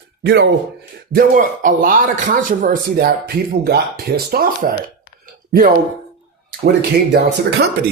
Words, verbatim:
you know, there were a lot of controversy that people got pissed off at, you know, when it came down to the company.